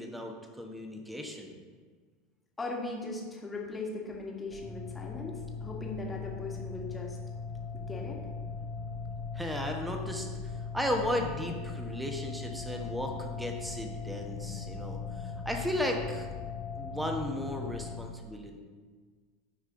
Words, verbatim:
without communication. Or we just replace the communication with silence, hoping that other person will just get it. I've noticed I avoid deep relationships when work gets intense, you know. I feel like one more responsibility